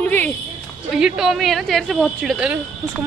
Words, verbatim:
ये टॉमी है ना, चेहरे से बहुत चिढ़ता है उसको।